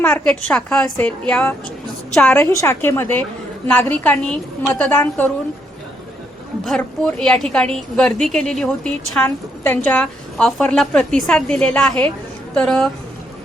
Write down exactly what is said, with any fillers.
Market शाखा असेल, या चारही शाखेमध्ये नागरिकांनी मतदान करून भरपूर या ठिकाणी गर्दी केलेली होती. छान त्यांच्या ऑफरला प्रतिसाद दिलेला आहे. तर